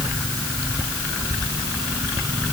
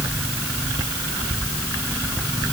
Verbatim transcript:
(no speech)